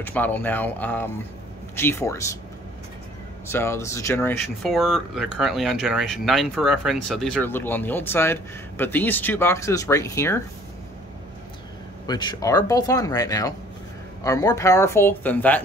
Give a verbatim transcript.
which model now? Um, G fours. So this is generation four. They're currently on generation nine for reference, so these are a little on the old side. But these two boxes right here, which are both on right now, are more powerful than that